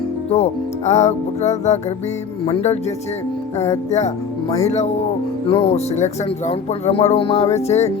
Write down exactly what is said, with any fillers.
તો આ બુટરાદા ગરબી મંડળ જે છે ત્યાં મહિલાઓનો સિલેક્શન રાઉન્ડ પણ રમાડવામાં આવે છે.